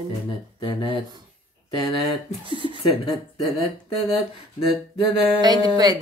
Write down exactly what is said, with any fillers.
Hey dipende.